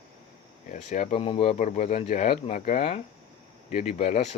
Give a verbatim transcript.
Ya, siapa membawa perbuatan jahat, maka dia dibalas